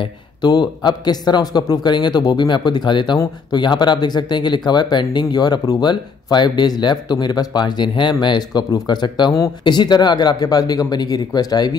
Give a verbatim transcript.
तो अब किस तरह उसको अप्रूव करेंगे तो वो भी मैं आपको दिखा देता हूँ। तो यहाँ पर आप देख सकते हैं कि लिखा हुआ है pending your approval five days left, तो मेरे पास पाँच दिन है, मैं इसको अप्रूव कर सकता हूँ। इसी तरह अगर आपके पास भी कंपनी की रिक्वेस्ट आई